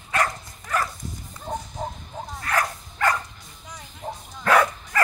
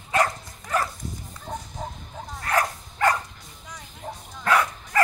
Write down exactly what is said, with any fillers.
(no speech)